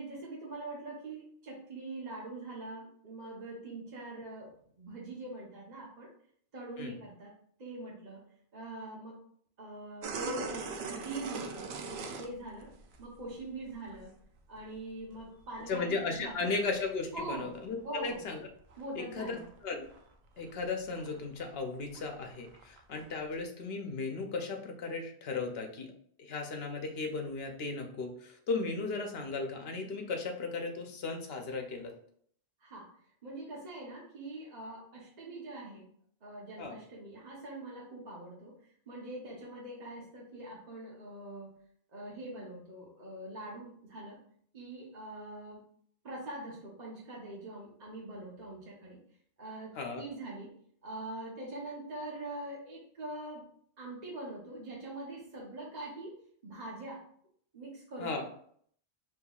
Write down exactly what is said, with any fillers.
जसं मी तुम्हाला म्हटलं, की चकली, लाडू झाला, मग तीन चार अ, भजी जे म्हणतात ना आपण, तळून हे हं. करतात ते म्हटलं. अ, मग अ, गोड अ, घी म्हटलं, ते झालं. मग कोशिंबीर झालं आणि मग अच्छा, म्हणजे पालेभाजी अशा झालं. अनेक अशा गोष्टी हो, बनवता. मग हो, मला एक हो. सांगा, मोदक एखादा झाले. सण एखादा सण जो तुमच्या आवडीचा आहे आणि त्यावेळेस तुम्ही मेनू कशाप्रकारे ठरवता, की ह्या सणामध्ये हे बनवूया, ते नको. तो मेनू जरा सांगाल का? आणि तुम्ही कशाप्रकारे तो सण साजरा केलात? हां, म्हणजे कसं आहे ना, की अ, अष्टमी जे आहे, अ, हां, जन्माष्टमी हा सण मला खूप आवडतो. म्हणजे त्याच्यामध्ये काय असतं, की आपण अ, अ, हे बनवतो, अ, लाडू झालं, की अ, प्रसाद असतो पंचकादय जो आम आम्ही बनवतो आमच्याकडे, अ, हां. ती झाली. अ, त्याच्यानंतर अ, एक अ, आमटी बनवतो ज्याच्यामध्ये सगळं काही भाज्या मिक्स करून हां.